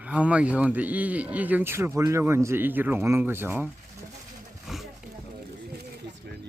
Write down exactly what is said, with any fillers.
마음하기 좋은데 이, 이 경치를 보려고 이제 이 길을 오는 거죠.